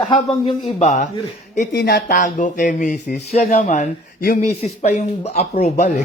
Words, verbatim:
Habang yung iba, itinatago kay misis, siya naman, yung misis pa yung approval eh.